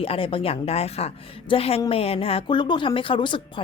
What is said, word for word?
อะไรบางอย่างได้ค่ะ The Hangman นะคะคุณลูกดวงทำให้เขารู้สึกผ่อน